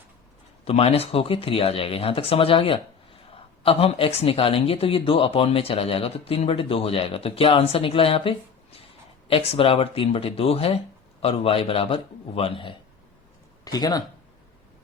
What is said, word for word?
तो माइनस होके थ्री आ जाएगा। यहां तक समझ आ गया। अब हम x निकालेंगे तो ये दो अपॉन में चला जाएगा तो तीन बटे दो हो जाएगा। तो क्या आंसर निकला यहाँ पे? x बराबर तीन बटे दो है और y बराबर वन है। ठीक है ना।